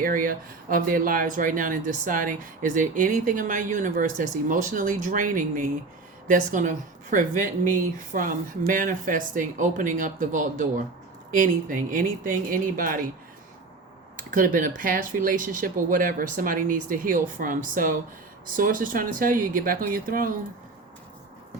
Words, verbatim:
area of their lives right now and deciding, is there anything in my universe that's emotionally draining me that's going to prevent me from manifesting, opening up the vault door? Anything, anything, anybody. Could have been a past relationship or whatever somebody needs to heal from. So Source is trying to tell you, get back on your throne.